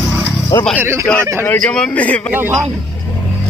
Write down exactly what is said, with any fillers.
और भाई मम्मी